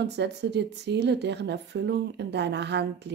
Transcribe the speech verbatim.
und setze dir Ziele, deren Erfüllung in deiner Hand liegt.